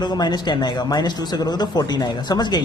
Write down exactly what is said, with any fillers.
Minus ten आएगा, minus two से करोगे तो फोर्टीन आएगा। समझ गए?